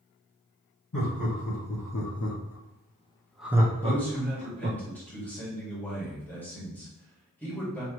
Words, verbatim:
Those who had repented to the sending away of their sins, he would baptize